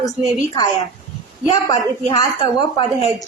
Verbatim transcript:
उसने भी खाया। यह पद इतिहास का वह पद है